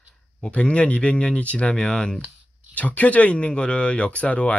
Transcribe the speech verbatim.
뭐 백 년, 이백 년이 지나면 적혀져 있는 거를 역사로